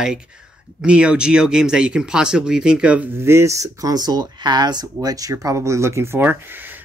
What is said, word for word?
like Neo Geo games that you can possibly think of, this console has what you're probably looking for.